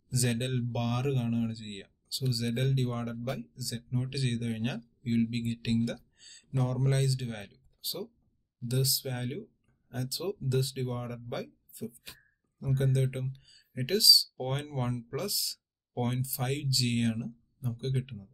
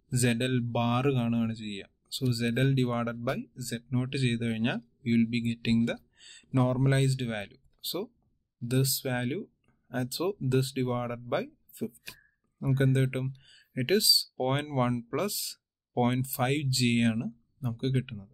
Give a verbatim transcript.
Z L bar കാണുകയാണ് ചെയ്യുക. So Z L divided by Z naught ചെയ്തു കഴിഞ്ഞാൽ you will be getting the normalized value. So this value and so this divided by fifty. നമുക്ക് എന്ത് കിട്ടും? It is zero point one plus zero point five G ആണ് നമുക്ക് കിട്ടുന്നത്.